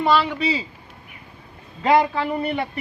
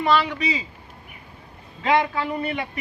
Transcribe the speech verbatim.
मांग भी गैर कानूनी लगती